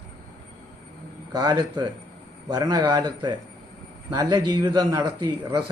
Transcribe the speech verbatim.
കാലത്ത് ഭരണകാലത്ത് നല്ല ജീവിതം നടത്തി